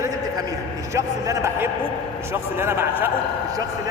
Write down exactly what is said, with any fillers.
لازم تفهميها، الشخص اللي انا بحبه، الشخص اللي انا بعشقه، الشخص اللي